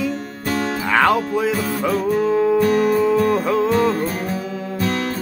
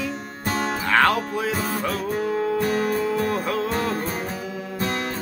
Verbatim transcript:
I'll play the fool.